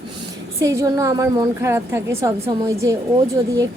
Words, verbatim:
সেই জন্য আমার মন খারাপ থাকে সব সময় যে ও যদি